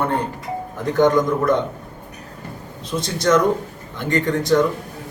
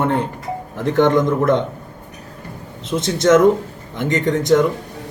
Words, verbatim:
అని అధికారులందరూ కూడా సూచించారు, అంగీకరించారు.